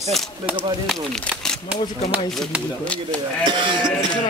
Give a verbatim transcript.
Mega Badi Zone. Mawasi kama hizi bila.